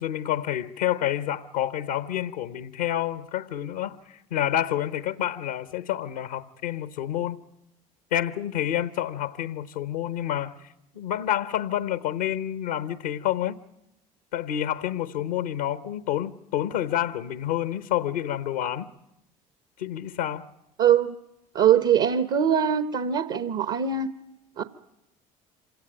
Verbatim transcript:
rồi mình còn phải theo cái giáo, có cái giáo viên của mình theo các thứ nữa. Là đa số em thấy các bạn là sẽ chọn là học thêm một số môn. Em cũng thấy em chọn học thêm một số môn, nhưng mà vẫn đang phân vân là có nên làm như thế không ấy. Tại vì học thêm một số môn thì nó cũng tốn tốn thời gian của mình hơn ấy, so với việc làm đồ án. Chị nghĩ sao? Ừ, ừ thì em cứ ờ, cân nhắc em hỏi ờ,